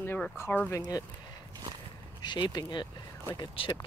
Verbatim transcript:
They were carving it, shaping it like a chip